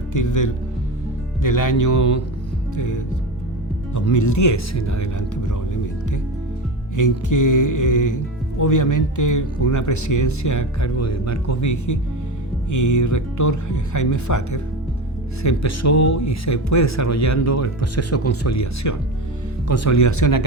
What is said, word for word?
partir del, del año eh, dos mil diez en adelante probablemente, en que eh, obviamente con una presidencia a cargo de Marcos Viggi y rector eh, Jaime Fater, se empezó y se fue desarrollando el proceso de consolidación. Consolidación